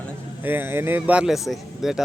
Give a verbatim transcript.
ఎన్ని బార్లు వేస్తాయి బేట?